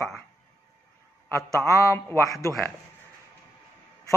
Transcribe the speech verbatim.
अत्ताम वहदुहा।